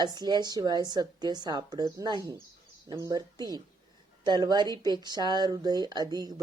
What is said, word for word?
असल्याशिवाय सत्य सापडत नाही. नंबर तीन, तलवारीपेक्षा हृदय अधिक